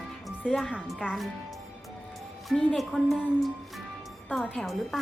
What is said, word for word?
ไปซื้ออาหารกันมีเด็กคนหนึ่งต่อแถวหรือเปล่า